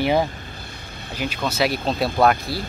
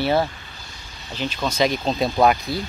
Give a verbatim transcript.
A gente consegue contemplar aqui